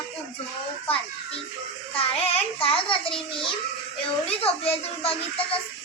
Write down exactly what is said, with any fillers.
झोप आली. कारण काल रात्री मी एवढी झोपले तुम्ही बघितलंच